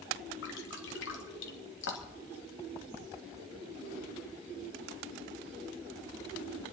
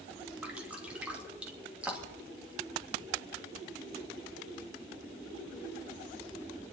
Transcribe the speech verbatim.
(no speech)